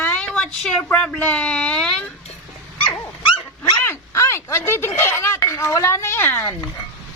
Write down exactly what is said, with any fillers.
Hi, what's your problem? Ay, ay, ay, titingnan natin. Oh, wala na yan.